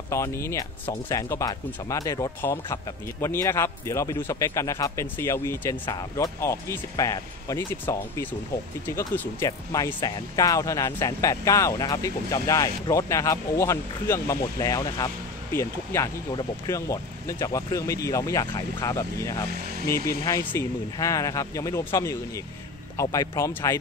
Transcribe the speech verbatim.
ตอนนี้เนี่ย สองแสน กว่าบาทคุณสามารถได้รถพร้อมขับแบบนี้วันนี้นะครับเดี๋ยวเราไปดูสเปคกันนะครับเป็น ซี อาร์ วี Gen สาม รถออกยี่สิบแปดวันที่สิบสองปีศูนย์หกจริงๆก็คือศูนย์เจ็ดไม่แสนเก้าเท่านั้นแสนแปดเก้านะครับที่ผมจำได้รถนะครับโอเวอร์ฮอลเครื่องมาหมดแล้วนะครับเปลี่ยนทุกอย่างที่อยู่ระบบเครื่องหมดเนื่องจากว่าเครื่องไม่ดีเราไม่อยากขายลูกค้าแบบนี้นะครับมีบินให้ สี่หมื่นห้าพัน นะครับยังไม่รวมซ่อมอย่างอื่นอีกเอาไปพร้อมใช้